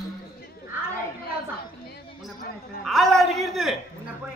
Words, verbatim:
ஆள் அடிக்கிறது